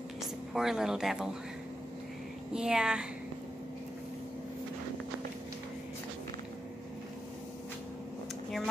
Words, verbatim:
Just a poor little devil. Yeah.